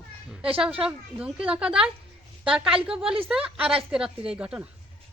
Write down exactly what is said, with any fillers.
এসব সব ধমকি ধাক্কা দেয়। তার কালকে বলিস আর আজকে রাত্রির এই ঘটনা।